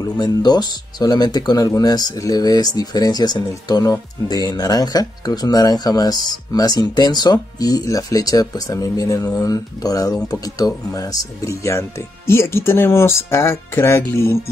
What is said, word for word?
volumen dos, solamente con algunas leves diferencias en el tono de naranja. Creo que es un naranja más, más intenso, y la flecha pues también viene en un dorado un poquito más brillante. Y aquí tenemos a Kraglin